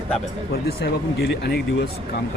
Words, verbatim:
ताब्यात आहे. परदेश साहेब, आपण गेले अनेक दिवस काम